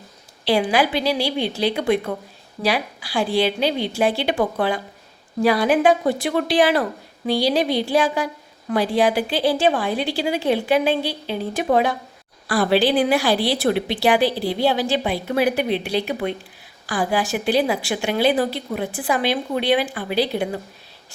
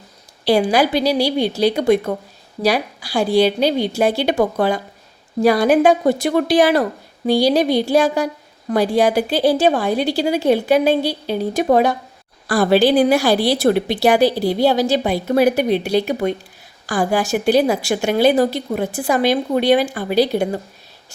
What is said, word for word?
എന്നാൽ പിന്നെ നീ വീട്ടിലേക്ക് പോയിക്കോ, ഞാൻ ഹരിയേട്ടനെ വീട്ടിലാക്കിയിട്ട് പൊക്കോളാം. ഞാനെന്താ കൊച്ചുകുട്ടിയാണോ നീ എന്നെ വീട്ടിലാക്കാൻ? മര്യാദക്ക് എൻ്റെ വായിലിരിക്കുന്നത് കേൾക്കണ്ടെങ്കിൽ എണീറ്റ് പോടാ. അവിടെ നിന്ന് ഹരിയെ ചൊടിപ്പിക്കാതെ രവി അവൻ്റെ ബൈക്കുമെടുത്ത് വീട്ടിലേക്ക് പോയി. ആകാശത്തിലെ നക്ഷത്രങ്ങളെ നോക്കി കുറച്ച് സമയം കൂടിയവൻ അവിടെ കിടന്നു.